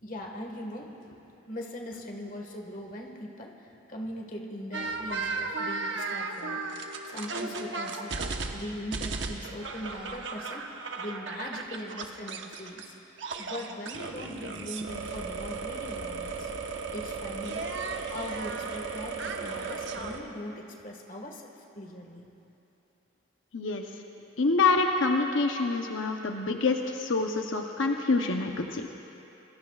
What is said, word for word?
Yeah, and you know, misunderstanding also grow when people communicate indirectly instead of being straightforward. Sometimes we can see the intent is hoping the other person will magically understand our feelings. But when we don't blame them for not reading our minds, it's funny how we expect clarity from others when we don't express ourselves clearly. Yes, indirect communication is one of the biggest sources of confusion, I could say.